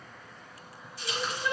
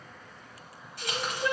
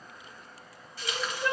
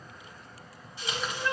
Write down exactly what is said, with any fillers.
(no speech)